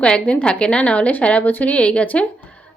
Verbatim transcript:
কয়েকদিন থাকে না, না হলে সারা বছরই এই গাছে